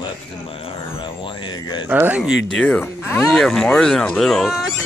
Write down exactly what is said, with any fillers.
left in my arm. I want you guys. I think you do. I think you have more than a little.